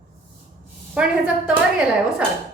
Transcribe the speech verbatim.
पण ह्याचा तळ गेलाय हो सारा.